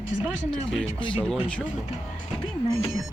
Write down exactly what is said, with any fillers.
З бажаною бричкою від Укрзолота ти найщасливіший.